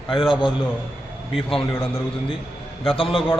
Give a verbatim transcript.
హైదరాబాద్లో బీఫామ్లు ఇవ్వడం జరుగుతుంది. గతంలో కూడా